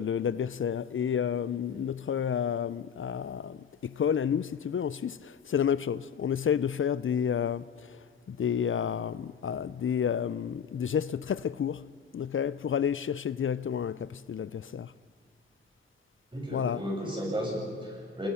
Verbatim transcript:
l'adversaire. Et euh, notre euh, euh, école à nous, si tu veux, en Suisse, c'est la même chose. On essaye de faire des, euh, des, euh, euh, des, euh, des gestes très très courts, okay, pour aller chercher directement la capacité de l'adversaire. Okay. Voilà.